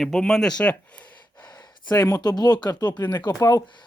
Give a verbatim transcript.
Бо в мене ще цей мотоблок картоплі не копав,